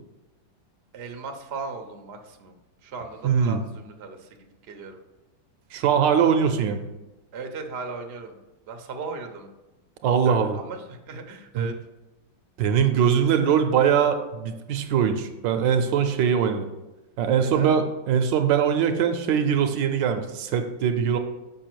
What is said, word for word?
Elmas falan oldum maksimum. Şu anda da Hmm. plat zümrüt arası gidip geliyorum. Şu an hala oynuyorsun yani. Evet evet hala oynuyorum. Ben sabah oynadım. Allah Allah. Ama evet. Benim gözümde LoL bayağı bitmiş bir oyuncu. Ben en son şeyi oynadım. Yani en son ben en son ben oynarken şey hero'su yeni gelmişti. Set diye bir hero